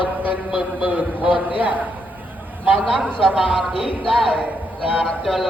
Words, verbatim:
เป็นหมื่นหมื่นคนเนี่ยมานั่งสมาธิได้จะเจริญ